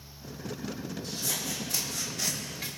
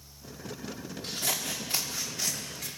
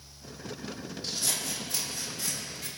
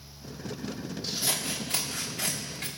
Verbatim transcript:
(no speech)